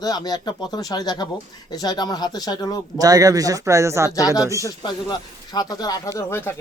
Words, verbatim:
আমি একটা প্রথম শাড়ি দেখাবো। এই শাড়িটা আমার হাতের শাড়িটা হলো জায়গা বিশেষ প্রাইস আছে আট থেকে দশ, জায়গা বিশেষ প্রাইস এগুলো সাত হাজার আট হাজার হয়ে থাকে।